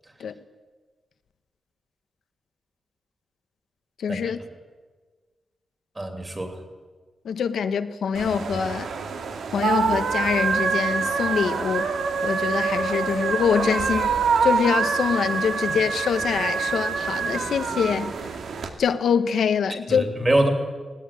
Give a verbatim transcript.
对。就那你是啊，你说。我就感觉朋友和朋友和家人之间送礼物，我觉得还是就是如果我真心就是要送了，你就直接收下来说好的，谢谢，就 OK 了，就。对，没有那